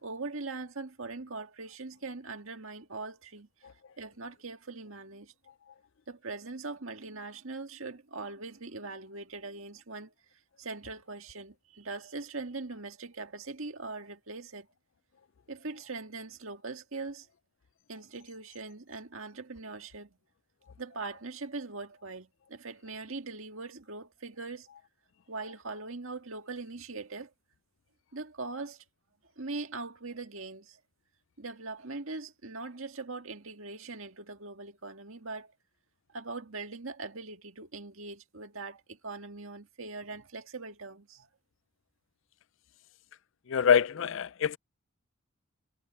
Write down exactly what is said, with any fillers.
Over reliance on foreign corporations can undermine all three if not carefully managed. The presence of multinationals should always be evaluated against one central question: does this strengthen domestic capacity or replace it? If it strengthens local skills, institutions, and entrepreneurship, the partnership is worthwhile. If it merely delivers growth figures while hollowing out local initiative, the cost may outweigh the gains. Development is not just about integration into the global economy, but about building the ability to engage with that economy on fair and flexible terms. You're right. You know, uh, if